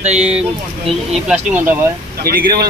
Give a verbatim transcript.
plastic म्हणता बा degradable